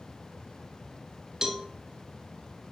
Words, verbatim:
(no speech)